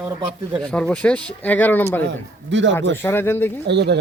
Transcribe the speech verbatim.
সর্বশেষ এগারো নম্বর এটা দুই দাঁত সরাই দেন দেখি।